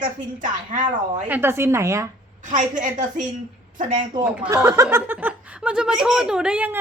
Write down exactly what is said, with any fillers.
ตาซินจ่ายห้าร้อยแอนตาซินไหนอะใครคือแอนตาซินแสดงตัวออกมามันจะมาโทษหนูได้ยังไง